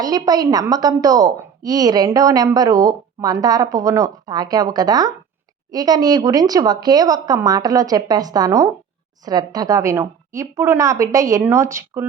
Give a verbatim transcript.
తల్లిపై నమ్మకంతో ఈ రెండవ నెంబరు మందార పువ్వును తాకావు కదా, ఇక నీ గురించి ఒకే ఒక్క మాటలో చెప్పేస్తాను, శ్రద్ధగా విను. ఇప్పుడు నా బిడ్డ ఎన్నో చిక్కులు